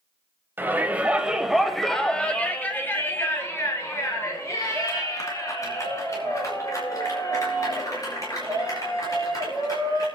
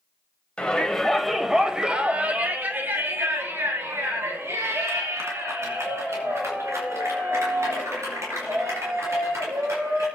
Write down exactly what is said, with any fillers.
Hustle, hustle! Oh, get it, get it, get it, you got it, you got it, you got it. Yeah!